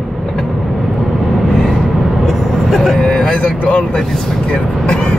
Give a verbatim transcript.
Hij zegt altijd iets verkeerd.